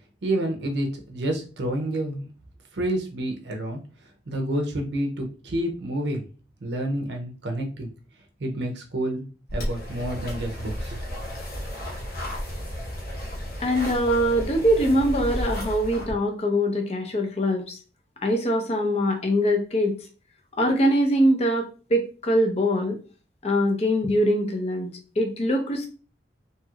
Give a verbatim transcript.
Even if it's just throwing a frisbee around, the goal should be to keep moving, learning, and connecting. It makes school about more than just books. And uh, do you remember uh, how we talk about the casual clubs? I saw some uh, younger kids organizing the pickleball uh, game during the lunch. It looked